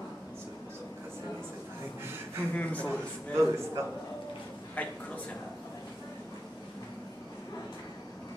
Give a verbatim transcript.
そうですね。どうですか。はい、黒線。